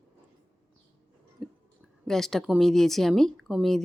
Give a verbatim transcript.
গ্যাসটা কমিয়ে দিয়েছি আমি কমিয়ে